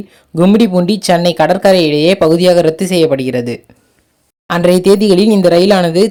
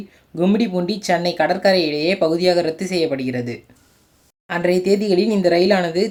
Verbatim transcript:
கும்மிடிப்பூண்டி சென்னை கடற்கரை இடையே பகுதியாக ரத்து செய்யப்படுகிறது. அன்றைய தேதிகளில் இந்த ரயிலானது